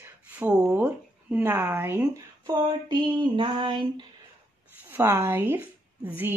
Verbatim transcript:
four, nine, forty-nine, five, zero.